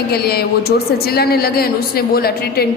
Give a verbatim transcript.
गया है वो जोर से चिल्लाने लगे और उसने बोला ट्रीट एंड